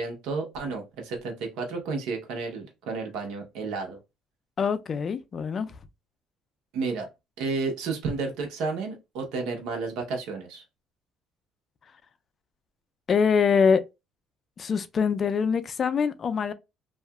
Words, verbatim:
ciento Ah, no, el setenta y cuatro coincide con el, con el baño helado. Ok, bueno. Mira, eh, suspender tu examen o tener malas vacaciones. Eh, ¿suspender un examen o mal?